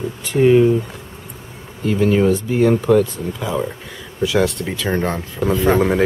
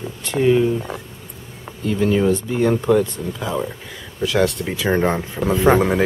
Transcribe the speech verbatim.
two even U S B inputs and power, which has to be turned on from the front.